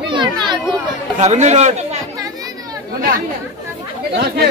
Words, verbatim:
Karuni Road.